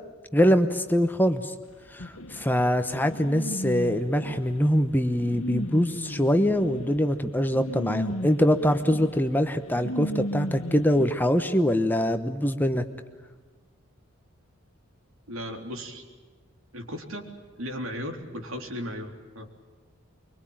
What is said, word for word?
غير لما تستوي خالص. فساعات الناس آه، الملح منهم بي بيبوظ شوية والدنيا ما تبقاش ظابطة معاهم. انت بقى بتعرف تظبط الملح بتاع الكفتة بتاعتك كده والحواوشي ولا بتبوظ منك؟ لا لا، بص، الكفتة ليها معيار والحوش ليه معيار. ها.